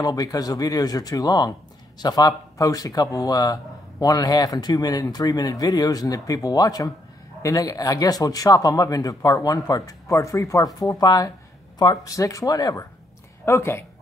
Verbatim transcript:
because the videos are too long. So if I post a couple uh, one and a half and two minute and three minute videos and that people watch them, then they, I guess we'll chop them up into part one, part two, part three, part four, five, part six, whatever. Okay.